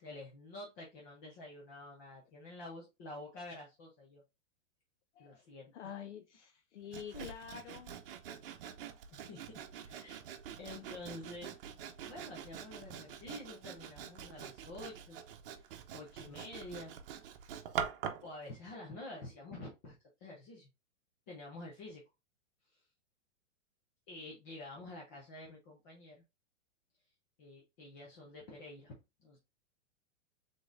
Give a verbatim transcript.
se les nota que no han desayunado nada, tienen la, la boca grasosa, yo lo siento. Ay, sí, claro. Entonces, bueno, hacíamos los ejercicios, terminamos a las ocho, ocho y media, o a veces a las nueve hacíamos bastante ejercicio, teníamos el físico. Eh, llegábamos a la casa de mi compañera, eh, ellas son de Pereira, entonces,